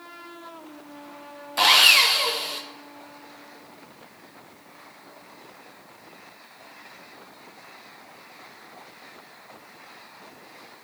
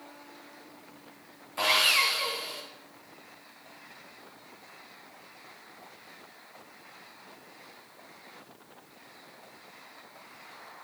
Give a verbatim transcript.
(no speech)